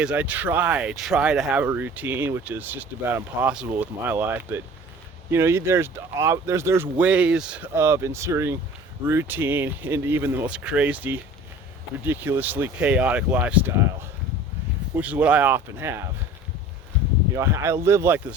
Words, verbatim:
is I try, try to have a routine, which is just about impossible with my life, but you know, there's, uh, there's, there's ways of inserting routine into even the most crazy, ridiculously chaotic lifestyle, which is what I often have. You know, I, I live like this